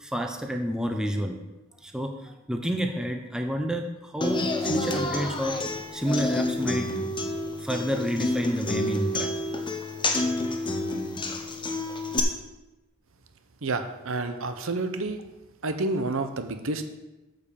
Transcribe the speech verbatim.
faster and more visual. So, looking ahead, I wonder how future updates or similar apps might further redefine the way we interact. Yeah, and absolutely, I think one of the biggest